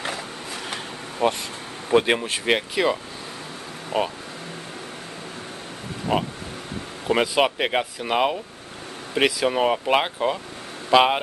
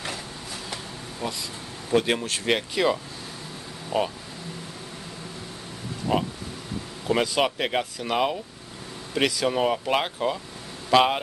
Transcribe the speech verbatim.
Ó, podemos ver aqui, ó. Ó. Ó. Começou a pegar sinal. Pressionou a placa, ó. Para.